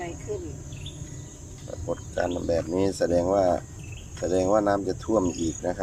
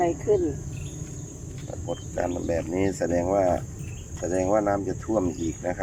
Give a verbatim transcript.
ไปขึ้นปรากฏการณ์แบบนี้แสดงว่าแสดงว่าน้ำจะท่วมอีกนะครับ